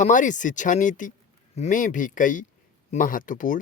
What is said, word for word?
हमारी शिक्षा नीति में भी कई महत्वपूर्ण